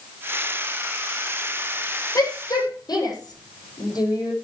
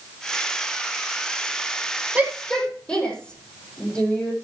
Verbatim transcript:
Mister Penis, do you